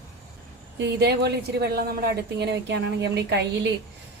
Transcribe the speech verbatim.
ഇതേപോലെ ഇച്ചിരി വെള്ളം നമ്മുടെ അടുത്ത് ഇങ്ങനെ വെക്കുകയാണെങ്കിൽ നമ്മുടെ ഈ കയ്യിൽ